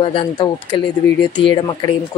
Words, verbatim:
అదంతా ఓపిక లేదు వీడియో తీయడం అక్కడ ఏం